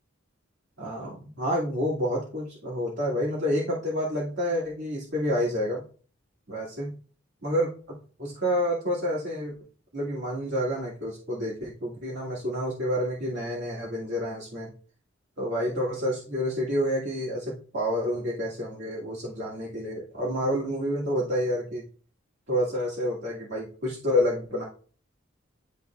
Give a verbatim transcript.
अ, हाँ वो बहुत कुछ होता है भाई, मतलब एक हफ्ते बाद लगता है कि इस पे भी आ ही जाएगा वैसे। मगर उसका थोड़ा सा ऐसे मतलब कि मन जागा ना कि उसको देखे, क्योंकि ना मैं सुना उसके बारे में कि नए नए एवेंजर आए उसमें। तो भाई थोड़ा सा क्यूरियोसिटी हो गया कि ऐसे पावर उनके कैसे होंगे वो सब जानने के लिए। और मार्वल मूवी में तो होता ही यार कि थोड़ा सा ऐसे होता है कि भाई कुछ तो अलग बना।